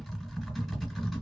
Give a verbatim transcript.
(no speech)